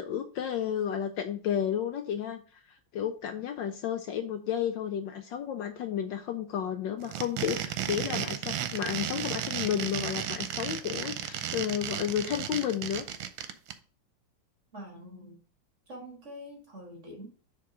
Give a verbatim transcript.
Thử cái, gọi là, cận kề luôn á chị ha. Kiểu, cảm giác là xơ sẩy một giây thôi thì mạng sống của bản thân mình đã không còn nữa, mà không chỉ chỉ là mạng s mạng sống của bản thân mình mà, gọi là, mạng sống của, ờ, gọi là, người thân của mình nữa. Mà, trong cái thời điểm